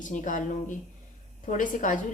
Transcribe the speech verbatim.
निकाल लूँगी। थोड़े से काजू